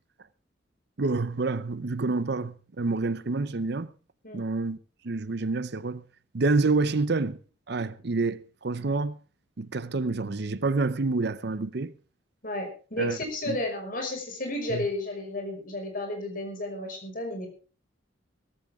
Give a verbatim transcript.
Bon, voilà, vu qu'on en parle, euh, Morgan Freeman, j'aime bien. Mm. Dans, je- je- j'aime bien ses rôles. Denzel Washington, ah, il est, franchement, il cartonne, mais genre, j'ai j'ai pas vu un film où il a fait un loupé. Ouais, il est Euh, exceptionnel, hein. Moi, c'est c'est- c'est lui que j'allais j'allais, j'allais, j'allais parler de Denzel Washington. Il est